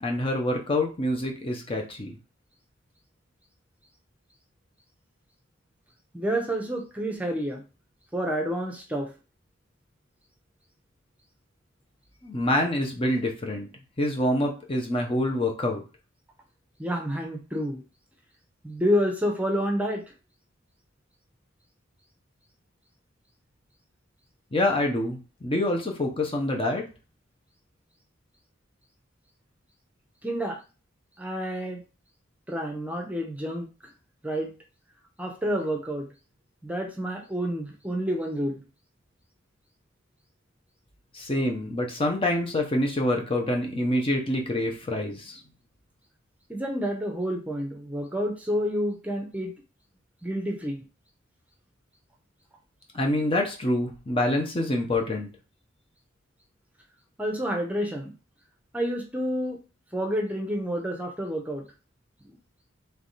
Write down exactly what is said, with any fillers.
and her workout music is catchy. There's also Chris Haria for advanced stuff. Man is built different. His warm up is my whole workout. Yeah, man, true. Do you also follow on diet? Yeah, I do. Do you also focus on the diet? Kinda, I try not eat junk right after a workout. That's my own only one rule. Same, but sometimes I finish a workout and immediately crave fries. Isn't that the whole point? Workout so you can eat guilty free. I mean, that's true. Balance is important. Also, hydration. I used to forget drinking waters after workout.